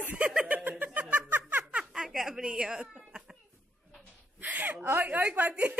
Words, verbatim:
Agak brillo. Hoy, hoy, Pati.